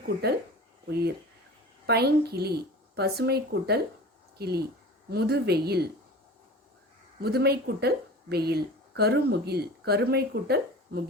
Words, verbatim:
கூட்டல் உயிர். பைங்கிளி பசுமை கூட்டல் கிளி. முதுவெயில் முதுமை கூட்டல் வெயில். கருமுகில் கருமை கூட்டல் முகில்.